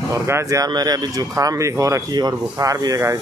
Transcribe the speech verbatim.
और गाइस यार मेरे अभी जुकाम भी हो रखी है और बुखार भी है गाइस।